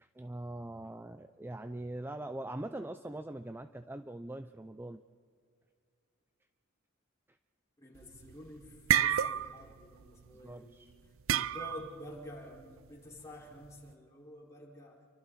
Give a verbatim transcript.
آه يعني لا لا، وعامة أصلا معظم الجامعات كانت قلبة أونلاين في رمضان. بينزلوني في وسط الحر وانا صغير، بقعد برجع البيت الساعة خمسة اللي هو برجع